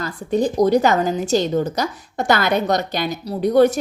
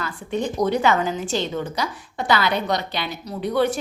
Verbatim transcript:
മാസത്തിൽ ഒരു തവണ ഒന്ന് ചെയ്ത് കൊടുക്കുക. അപ്പോൾ താരം കുറയ്ക്കാൻ, മുടി കൊഴിച്ച്